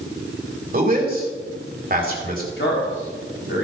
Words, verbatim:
"Who is?" asked Mister Charles, very